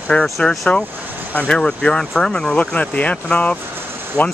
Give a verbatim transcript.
Parasurf Show. I'm here with Bjorn Firm and we're looking at the Antonov